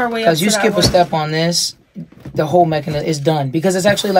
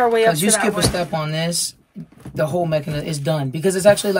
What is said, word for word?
Because you skip a step on this, the whole mechanism is done. Because it's actually like